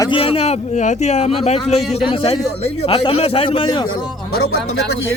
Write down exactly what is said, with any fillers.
હજી એને હતી અમે બાઇક લઈ છે તમે સાઈડ હા તમે સાઈડમાં બરોબર તમે પછી